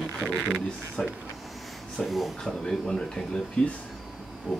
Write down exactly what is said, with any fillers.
Cut open this side sidewall, cut away one rectangular piece, open